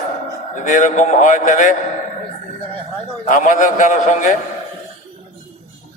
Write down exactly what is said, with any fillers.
যদি এরকম হয় তাহলে আমাদের কারোর সঙ্গে